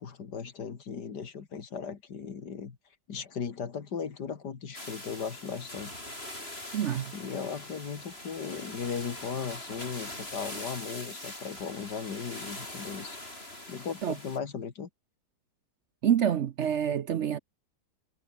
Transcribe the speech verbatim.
Curto bastante, deixa eu pensar aqui, escrita, tanto leitura quanto escrita, eu gosto bastante. Que massa. E eu acredito que, de vez em quando, assim, escutar alguma música, sair com alguns amigos e tudo isso. Me conta um pouquinho mais sobre tu. Então, é, também